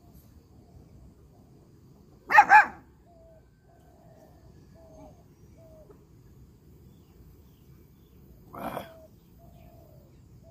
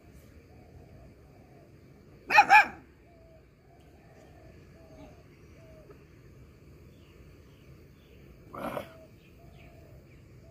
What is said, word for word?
(no speech)